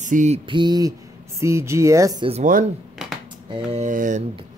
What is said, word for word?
C P C G S is one. And